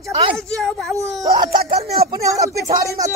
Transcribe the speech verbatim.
बाबू अच्छा करने अपने पिछाड़ी में